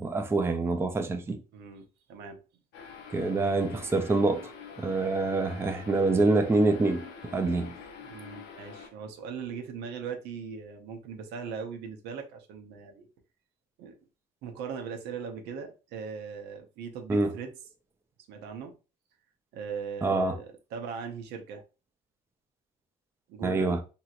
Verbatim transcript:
وقفوا يعني الموضوع فشل فيه. امم تمام. كده انت خسرت النقطة. آه، احنا ما زلنا اتنين اتنين متعادلين. مم، ماشي. هو السؤال اللي جه في دماغي دلوقتي آه، ممكن يبقى سهل قوي بالنسبة لك، عشان يعني آه، مقارنة بالأسئلة اللي قبل كده. آه، في تطبيق مم. ثريدز، سمعت عنه؟ اه آه، تبع انهي شركة؟ جوجل ايوه